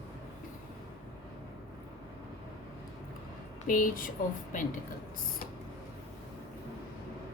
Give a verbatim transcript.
Page of Pentacles.